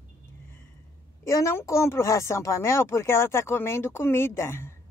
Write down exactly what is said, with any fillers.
Eu não compro ração para Mel porque ela tá comendo comida.